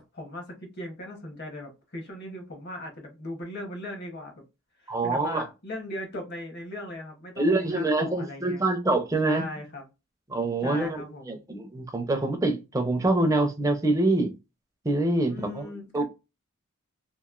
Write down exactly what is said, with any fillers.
ผมว่าสควิดเกมก็น่าสนใจแต่แบบคือช่วงนี้คือผมว่าอาจจะแบบดูเป็นเรื่องเป็นเรื่องดีกว่าแบบอ๋อแบบว่าเรื่องเดียวจบในในเรื่องเลยครับ ไม่ต้เป็นองเรื่องใช่ไหมนั่งดูอะไรเงี้ยสั้นๆจบใช่ไหมใช่ครับโอ้ใช่เรื่องครับผมเนี่ยผมผมแต่ผมติดแต่ผมชอบดูแนวแนวซีรีส์ซีรีส์อืแบบว่ามดู